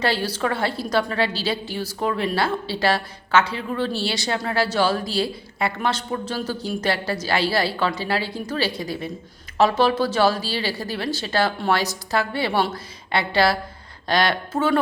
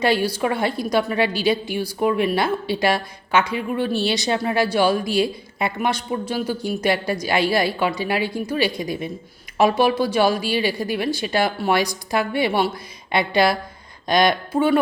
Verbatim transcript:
Use করা হয়, কিন্তু আপনারা ডিরেক্ট ইউজ করবেন না। এটা কাঠের গুঁড়ো নিয়ে এসে আপনারা জল দিয়ে এক মাস পর্যন্ত কিন্তু একটা জায়গায় কন্টেনারে কিন্তু রেখে দেবেন। অল্প অল্প জল দিয়ে রেখে দেবেন, সেটা ময়েস্ট থাকবে এবং একটা পুরনো